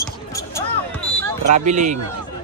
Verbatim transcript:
traveling.